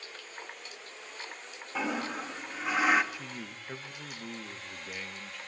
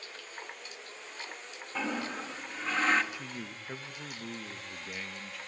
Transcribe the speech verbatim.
Can you ever lose the games